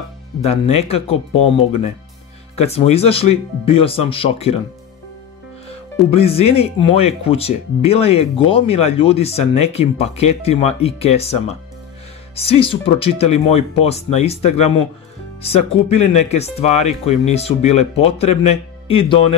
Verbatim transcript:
da nekako pomogne. Kad smo izašli, bio sam šokiran. U blizini moje kuće bila je gomila ljudi sa nekim paketima i kesama. Svi su pročitali moj post na Instagramu, sakupili neke stvari koje im nisu bile potrebne i doneli